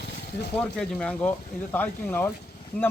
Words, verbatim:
இது four KG mango, இது தாய் கிங் நாவல். இந்த